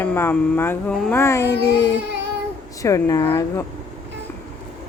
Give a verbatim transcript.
মাম্মা ঘুমাই রে সোনা ঘুম